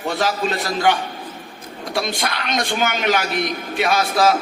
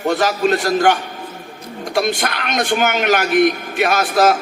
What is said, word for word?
वजा कुलचंद्रा मतम सांगना सुमांग लागी इतिहास